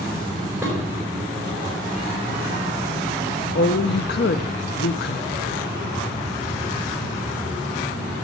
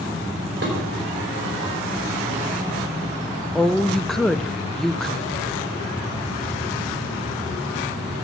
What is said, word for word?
Oh, you could. You could.